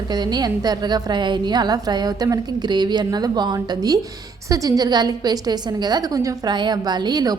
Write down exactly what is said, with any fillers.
కదండి ఎంత ఎర్రగా ఫ్రై అయినాయో అలా ఫ్రై అవుతే మనకి గ్రేవీ అన్నది బాగుంటుంది. సో జింజర్ గార్లిక్ పేస్ట్ వేసాను కదా, అది కొంచెం ఫ్రై అవ్వాలి.